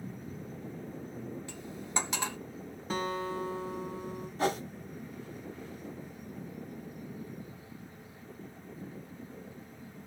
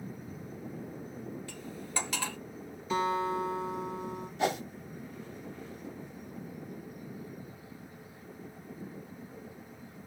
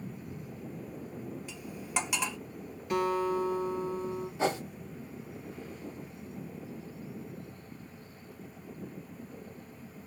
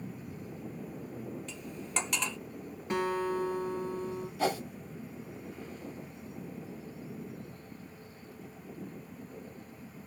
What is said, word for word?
(no speech)